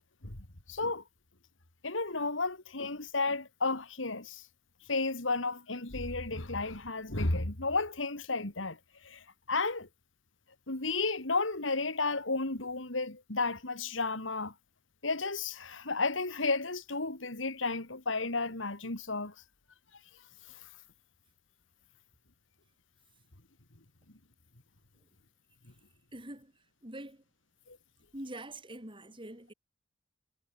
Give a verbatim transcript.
So, you know, no one thinks that, oh, yes, phase one of imperial decline has begun. No one thinks like that. And we don't narrate our own doom with that much drama. We are just, I think we are just too busy trying to find our matching socks. But just imagine